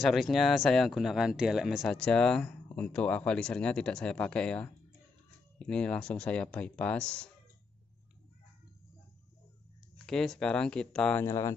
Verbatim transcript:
Aksesorisnya saya gunakan D L M S saja, untuk equalizernya tidak saya pakai ya. Ini langsung saya bypass. Oke, sekarang kita nyalakan